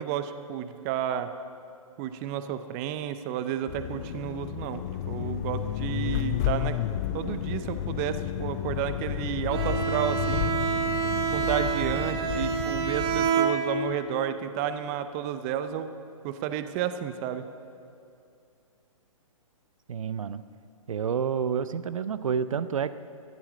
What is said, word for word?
gosto tipo, de ficar curtindo a sofrência, ou às vezes até curtindo o luto, não. Tipo, eu gosto de estar na... todo dia, se eu pudesse, tipo, acordar naquele alto astral, assim, contagiante, de tipo, ver as pessoas ao meu redor e tentar animar todas elas, eu gostaria de ser assim, sabe? Sim, mano. Eu, eu sinto a mesma coisa. Tanto é que